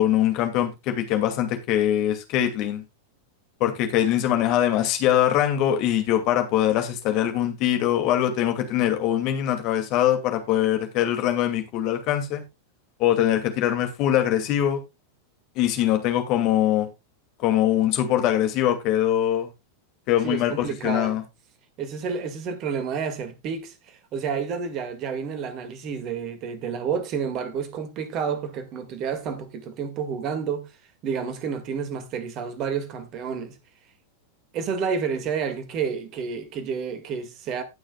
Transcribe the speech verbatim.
con un campeón que piqué bastante que es Caitlyn, porque Caitlyn se maneja demasiado a rango y yo para poder asestarle algún tiro o algo tengo que tener o un minion atravesado para poder que el rango de mi Q lo alcance, o tener que tirarme full agresivo, y si no tengo como, como un support agresivo quedo, quedo Sí, muy es mal complicado. posicionado. Ese es el, ese es el problema de hacer picks. O sea, ahí donde ya, ya viene el análisis de, de, de la bot. Sin embargo, es complicado porque como tú llevas tan poquito tiempo jugando, digamos que no tienes masterizados varios campeones. Esa es la diferencia de alguien que, que, que, lleve- que sea